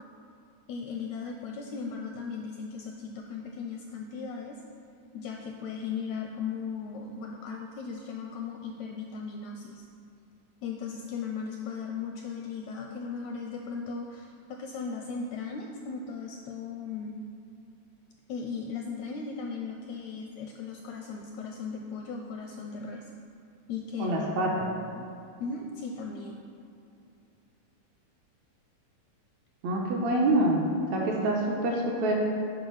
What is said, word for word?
Eh, el hígado de pollo, sin embargo, también dicen que eso sí toca en pequeñas cantidades, ya que puede generar como, bueno, algo que ellos llaman como hipervitaminosis. Entonces, que uno no les puede dar mucho del hígado, que lo mejor es de pronto lo que son las entrañas, como todo esto, eh, y las entrañas y también lo que es el, los corazones, corazón de pollo o corazón de res. Y que, o las patas. Uh-huh, sí, también. Ah, qué bueno. O sea que está súper, súper